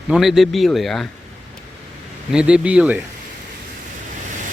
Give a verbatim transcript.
Ну не дебіли, а? Не дебіли.